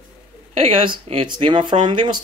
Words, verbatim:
Hey guys, it's Dima from Dimo